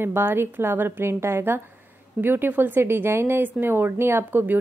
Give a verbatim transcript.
बारीक flower print आएगा। Beautiful से डिजाइन है इसमें। ओढ़नी आपको